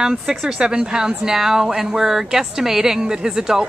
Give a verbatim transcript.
Six or seven pounds now, and we're guesstimating that his adult